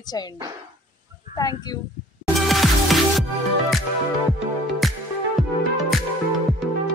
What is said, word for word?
చేయండి. Thank you.